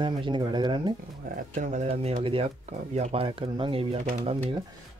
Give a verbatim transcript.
Machine එක වැඩ කරන්නේ. ඇත්තටම වැදගත් මේ වගේ දෙයක් ව්‍යාපාරයක් කරනවා නම් ඒ ව්‍යාපාරවල මේක